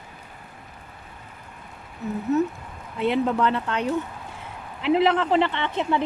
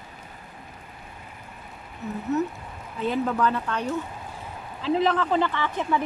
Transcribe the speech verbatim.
Mm-hmm. Ayan, baba na tayo. Ano lang ako nakaakyat na